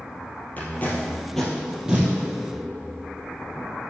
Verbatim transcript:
(no speech)